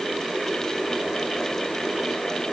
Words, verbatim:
(no speech)